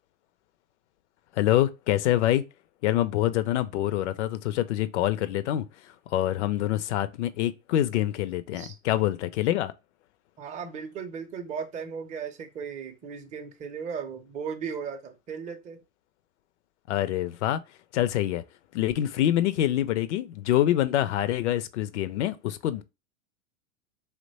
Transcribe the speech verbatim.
Hello. कैसा है भाई? यार मैं बहुत ज़्यादा ना बोर हो रहा था तो सोचा तुझे कॉल कर लेता हूँ और हम दोनों साथ में एक क्विज गेम खेल लेते हैं। क्या बोलता है, खेलेगा? हाँ, बिल्कुल बिल्कुल। बहुत टाइम हो गया ऐसे कोई क्विज गेम खेले हुआ, वो बोर भी हो रहा था, खेल लेते। अरे वाह। चल सही है। लेकिन फ्री में नहीं खेलनी पड़ेगी। जो भी बंदा हारेगा इस क्विज गेम में उसको